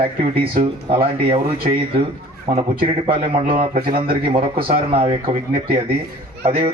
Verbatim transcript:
Activities అలాంటి ఎవరూ చేయొద్దు. మన బుచ్చిరెడ్డిపాలెం మండలంలో ప్రజలందరికీ మరొకసారి నా యొక్క విజ్ఞప్తి అది. అదే